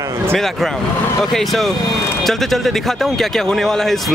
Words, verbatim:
मेरा crown. Okay so चलते चलते दिखाता हूँ क्या क्या होने वाला है इस